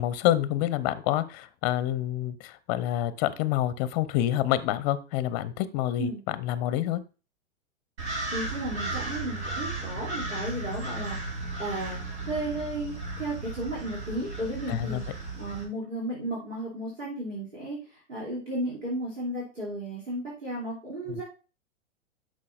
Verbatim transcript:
Màu sơn không biết là bạn có, ờ, gọi là, chọn cái màu theo phong thủy hợp mệnh bạn không? Hay là bạn thích màu gì Ừm. bạn làm màu đấy thôi? Thì khi mà mình chọn ấy, mình cũng có một cái gì đó, gọi là, à, hơi hơi theo cái số mệnh một tí. Đối với mình À, ra thì, vậy. ờ, một người mệnh mộc mà hợp màu xanh thì mình sẽ, ờ, ưu tiên những cái màu xanh da trời này, xanh pastel nó cũng Ừm. rất